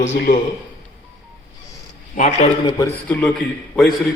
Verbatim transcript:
రోజుల్లో మాట్లాడుకునే పరిస్థితుల్లోకి వయసు